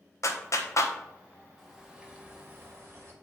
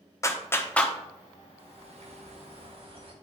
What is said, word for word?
(no speech)